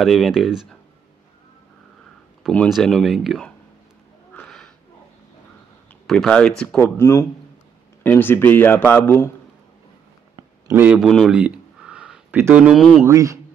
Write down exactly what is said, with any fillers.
Ate vingt-treize. Pour moun se nommé Gyo. Préparer ti kop nous. Même si pays a pas bon. Mais pour nous lier. Plutôt nous mourir.